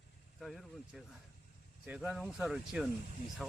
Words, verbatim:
자, 여러분, 제가 제가 농사를 지은 이 사과